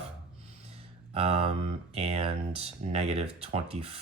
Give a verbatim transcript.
um, and negative twenty-four